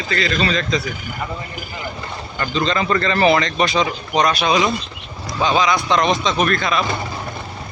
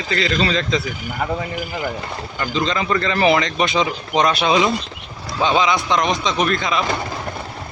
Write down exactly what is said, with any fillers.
থেকে এরকমই দেখতেছে। আর দুর্গারামপুর গ্রামে অনেক বছর পর আসা হলো। বাবা রাস্তার অবস্থা খুবই খারাপ।